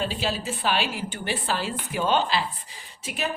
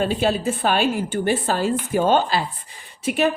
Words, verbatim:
मैंने क्या लिख दिया, साइन इंटू में साइन स्क्वायर एक्स, ठीक है।